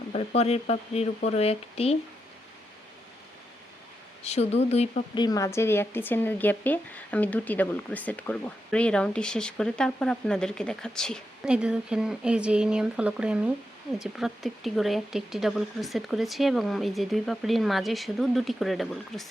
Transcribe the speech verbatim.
তারপরে পরের পাপড়ির উপরও একটি, শুধু দুই পাপড়ির মাঝের এই একটি চেনের গ্যাপে আমি দুটি ডাবল ক্রোশেট করব। এই রাউন্ডটি শেষ করে তারপর আপনাদেরকে দেখাচ্ছি। এই দেখেন, এই যে এই নিয়ম ফলো করে আমি এই যে প্রত্যেকটি করে একটি একটি ডাবল ক্রোশেট করেছি এবং এই যে দুই পাপড়ির মাঝে শুধু দুটি করে ডাবল ক্রোশেট।